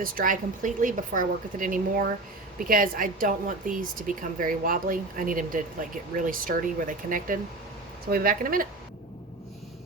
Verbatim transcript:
this dry completely before I work with it anymore, because I don't want these to become very wobbly. I need them to like get really sturdy where they connected. So we'll be back in a minute.